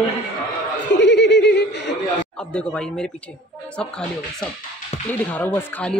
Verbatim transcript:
अब देखो भाई मेरे पीछे सब खाली हो गए, सब नहीं दिखा रहा हूँ, बस खाली